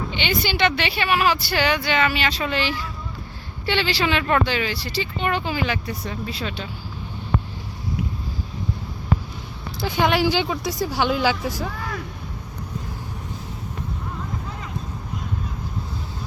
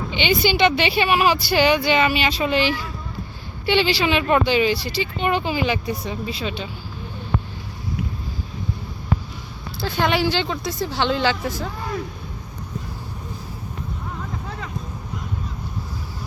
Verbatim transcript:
এই সিনটা দেখে মনে হচ্ছে যে আমি আসলে টেলিভিশনের পর্দায় রয়েছি, ঠিক ওরকমই লাগতেছে বিষয়টা। তো খেলা এনজয় করতেছি, ভালোই লাগতেছে।